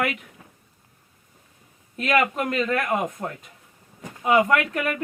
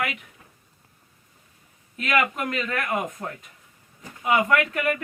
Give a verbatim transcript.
White, ये आपको मिल रहा है of white. Of white colour